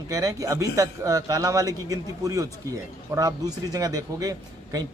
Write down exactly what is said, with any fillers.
कह रहे हैं कि अभी तक कालांवाली की गिनती पूरी हो चुकी है और आप दूसरी जगह देखोगे कहीं